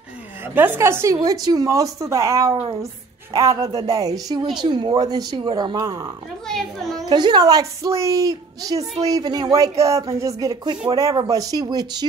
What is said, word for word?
That's because she with you most of the hours out of the day. She with you more than she with her mom. Because, you know, like sleep, she'll sleep and then wake up and just get a quick whatever, but she with you.